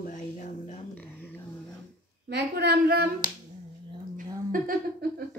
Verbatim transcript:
भाई राम राम भाई राम राम मैं को राम राम राम राम